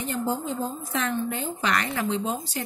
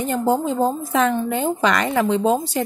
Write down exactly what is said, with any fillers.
nhân bốn mươi bốn xăng-ti-mét, nếu vải là mười bốn xăng-ti-mét